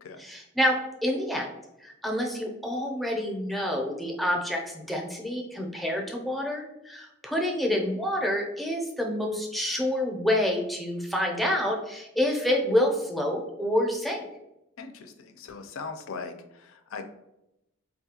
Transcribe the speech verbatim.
Okay. Now, in the end, unless you already know the object's density compared to water, putting it in water is the most sure way to find out if it will float or sink. Interesting. So it sounds like I